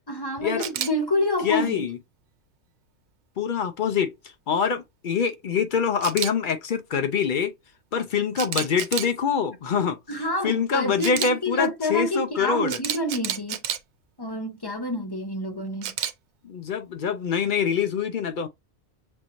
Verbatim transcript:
हाँ, यार मतलब बिल्कुल ही क्या ही, ऑपोजिट। पूरा अपोजिट। और ये ये चलो अभी हम एक्सेप्ट कर भी ले, पर फिल्म का बजट तो देखो। हाँ, फिल्म का बजट बजट है देख के पूरा लगता था छह कि सौ क्या करोड़ मूवी बनेगी, और क्या बना दिया इन लोगों ने। जब जब नई नई रिलीज हुई थी ना, तो